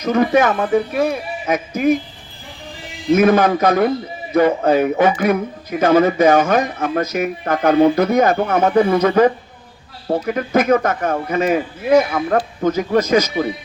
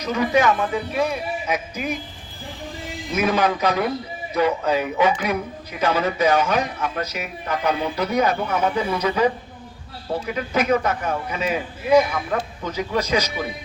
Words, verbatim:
শুরুতে আমাদেরকে একটি নির্মাণকালীন যে অগ্রিম সেটা আমাদের দেওয়া হয়, আমরা সেই টাকার মধ্য দিয়ে এবং আমাদের নিজেদের পকেটের থেকেও টাকা ওখানে দিয়ে আমরা প্রজেক্টগুলো শেষ করি।